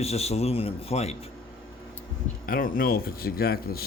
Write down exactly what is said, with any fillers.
is this aluminum pipe. I don't know if it's exactly the